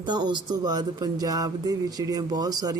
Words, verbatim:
ਤਾਂ ਉਸ ਤੋਂ ਬਾਅਦ ਪੰਜਾਬ ਦੇ ਵਿੱਚ ਜਿਹੜੀਆਂ ਬਹੁਤ ਸਾਰੀਆਂ